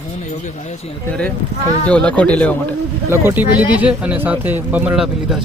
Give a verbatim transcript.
હું ને યોગેશ આવ્યા છીએ અત્યારે જો લખોટી લેવા માટે. લખોટી બી લીધી છે અને સાથે ભમરડા બી લીધા છે.